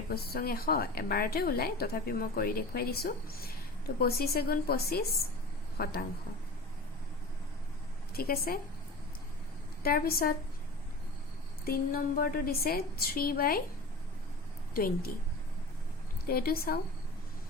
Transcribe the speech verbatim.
একৈশ চং এশ এবাৰতে ওলাই তথাপি মই কৰি দেখুৱাই দিছো তো পঁচিছ গুণ পঁচিছ শতাংশ ঠিক আছে তাৰ পিছত তিন নম্বৰটো দিছে three by twenty তো এটো চাও